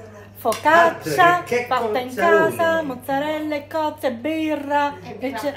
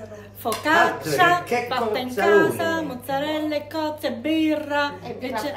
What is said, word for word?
Focaccia, fatta in casa, mozzarella, cozze, birra,